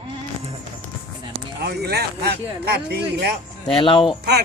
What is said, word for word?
เอาอีกแล้วพลาดทิ้งอีกแล้วแต่เรา